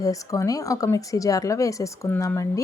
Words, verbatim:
వేసుకొని ఒక మిక్సీ జార్లో వేసేసుకుందామండి.